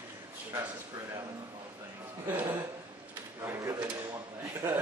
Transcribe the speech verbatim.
Tries to spread out on all things. Good they do one thing.